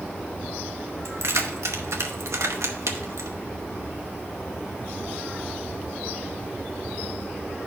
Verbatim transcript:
(no speech)